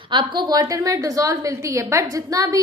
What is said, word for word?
आपको वाटर में डिजोल्व मिलती है, बट जितना भी